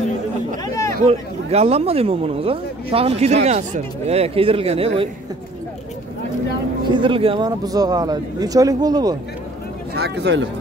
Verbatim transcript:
Gallanma deymi buningizga? Shaqin kiydirgansiz. Yo'q, yo'q, kiydirilgan ya bu. Kiydirilgan mana buzoq hali. Necha oylik bo'ldi bu? sakkiz oylik.